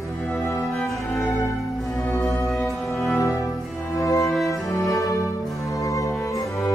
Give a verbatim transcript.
(no speech)